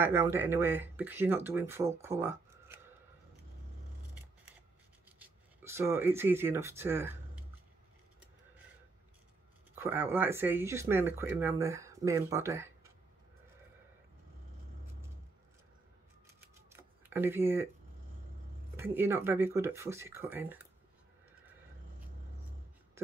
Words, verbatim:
around it anyway, because you're not doing full colour. So it's easy enough to cut out. Like I say, you're just mainly cutting around the main body. And if you think you're not very good at fussy cutting,